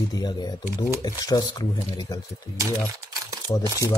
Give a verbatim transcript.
दिया गया है, तो दो एक्स्ट्रा स्क्रू है मेरे ख्याल से, तो ये आप बहुत अच्छी बात